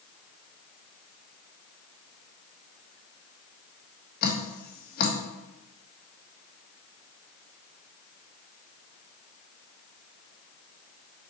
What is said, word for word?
(no speech)